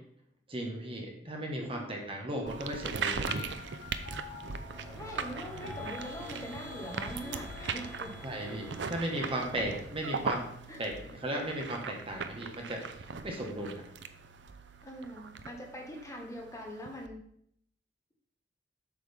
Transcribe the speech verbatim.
จริงพี่ถ้าไม่มีความแตกต่างโลกมันก็ไม่เสร็จเลยพี่ใช่พี่ถ้าไม่มีความแปลกไม่มีความแปลกเขาเรียกไม่มีความแตกต่างนะพี่มันจะไม่สมดุลนะเออมันจะไปทิศทางเดียวกันแล้วมัน